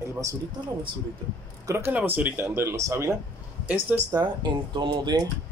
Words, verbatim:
¿El basurita o la basurita? Creo que la basurita de los Ávila. Esta está en tono de